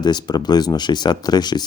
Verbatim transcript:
десь приблизно шістдесят три шістдесят